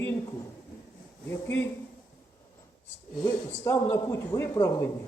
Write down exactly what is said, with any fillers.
жінку, який став на путь виправлення,